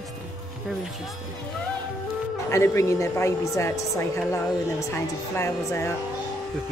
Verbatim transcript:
Very interesting. And they're bringing their babies out to say hello, and there was handed flowers out.